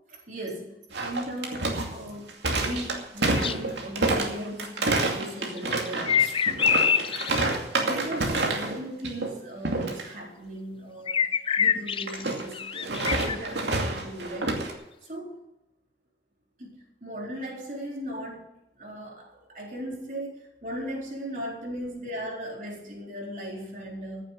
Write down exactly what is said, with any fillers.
Yes. And, uh, we, things uh, is happening uh, due to this, right? So modern lifestyle is not uh, I can say modern lifestyle is not means they are wasting their life and uh,